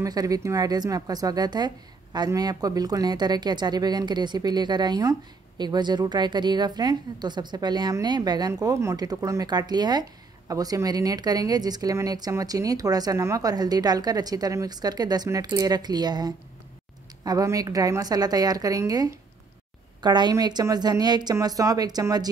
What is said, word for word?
मैं करवीत new ideas में आपका स्वागत है। आज मैं आपको बिल्कुल नए तरह के अचारी बैगन की रेसिपी लेकर आई हूँ। एक बार ज़रूर ट्राई करिएगा फ्रेंड। तो सबसे पहले हमने बैगन को मोटे टुकड़ों में काट लिया है। अब उसे मैरिनेट करेंगे, जिसके लिए मैंने एक चम्मच चीनी, थोड़ा सा नमक और हल्दी डालकर अच्छी तरह मिक्स करके दस मिनट के लिए रख लिया है। अब हम एक ड्राई मसाला तैयार करेंगे। कढ़ाई में एक चम्मच धनिया, एक चम्मच सौंफ, एक चम्मच